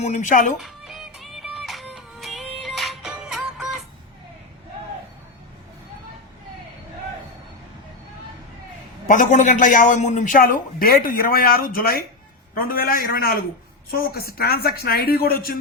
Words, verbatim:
మూడు నిమిషాలు. పదకొండు గంటల యాభై మూడు నిమిషాలు. డేట్ ఇరవై ఆరు జులై రెండు వేల ఇరవై నాలుగు. సో ఒక ట్రాన్సాక్షన్ ఐడి కూడా వచ్చింది.